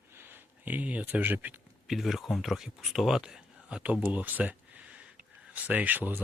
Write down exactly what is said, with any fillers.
І це вже під, під верхом трохи пустувати, а то було все, все йшло за